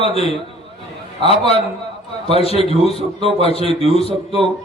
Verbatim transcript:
आपण पैसे घेऊ शकतो, पैसे देऊ शकतो.